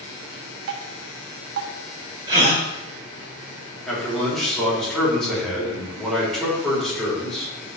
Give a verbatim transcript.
After lunch, saw a disturbance ahead, and what I took for a disturbance